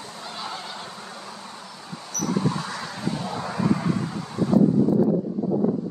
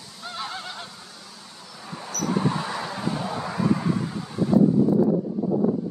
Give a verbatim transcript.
(no speech)